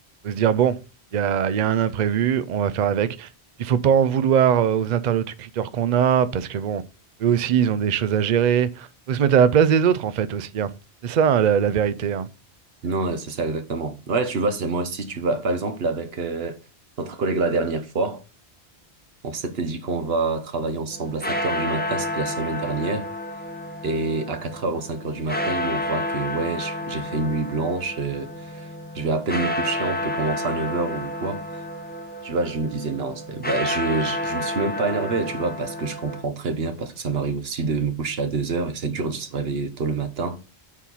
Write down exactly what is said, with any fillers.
Faut se dire, bon, il y a, il y a un imprévu, on va faire avec. Il faut pas en vouloir euh, aux interlocuteurs qu'on a, parce que bon, eux aussi, ils ont des choses à gérer. Faut se mettre à la place des autres, en fait, aussi, hein. C'est ça, hein, la, la vérité, hein. Non, c'est ça exactement. Ouais, tu vois, c'est moi aussi, tu vois, par exemple, avec euh, notre collègue la dernière fois, on s'était dit qu'on va travailler ensemble à sept heures du matin, c'était la semaine dernière. Et à quatre heures ou cinq heures du matin, on voit que ouais, j- j'ai fait une nuit blanche, euh, je vais à peine me coucher, on peut commencer à neuf heures ou quoi. Tu vois, je me disais non, c'est- bah, je, je, je me suis même pas énervé, tu vois, parce que je comprends très bien, parce que ça m'arrive aussi de me coucher à deux heures et c'est dur de se réveiller tôt le matin.